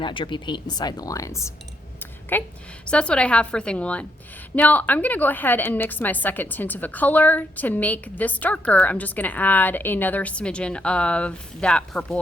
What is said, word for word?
that drippy paint inside the lines. Okay, so that's what I have for thing one. Now I'm gonna go ahead and mix my second tint of a color. To make this darker, I'm just gonna add another smidgen of that purple